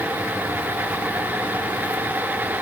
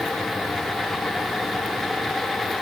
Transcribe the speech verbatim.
(no speech)